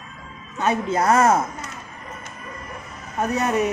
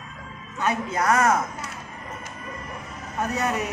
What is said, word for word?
நாய்க்குட்டியா? அது யாரு?